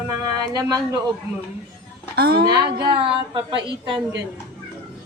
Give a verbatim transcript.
Mga lamang loob mo. Ah. Sinaga, papaitan, ganyan.